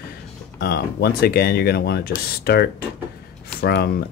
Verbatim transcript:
Um, once again, you're going to want to just start from